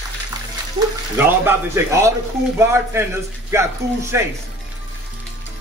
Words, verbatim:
It's all about the shake. All the cool bartenders got cool shakes.